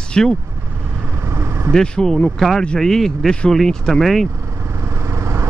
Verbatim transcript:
assistiu. Deixo no card aí, deixo o link também.